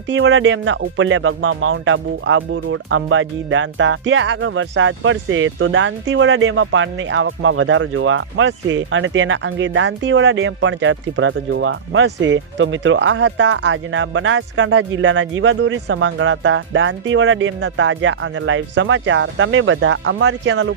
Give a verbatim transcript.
હાથીવાડા ડેમના ઉપરલા ભાગમાં mount Abu, Abu road, Ambaji, Danta ત્યાં આગળ વરસાદ પડશે તો દાંતીવાડા ડેમમાં પાણીની આવકમાં વધારો જોવા મળશે અને તેના અંગે દાંતીવાડા ડેમ પણ ઝડપથી ભરાતો જોવા મળશે. તો મિત્રો આ હતા આજના બનાસકાંઠા જિલ્લાના જીવાદોરી સમાન ગણાતા દાંતીવાડા ડેમના તાજા અને લાઈવ સમાચાર. તમે બધા અમારી ચેનલ